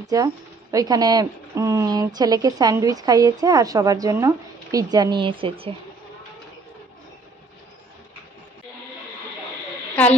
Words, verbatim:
Pizza ওইখানে ছেলেকে sandwich খাইয়েছে আর সবার জন্য পিৎজা নিয়ে এসেছে।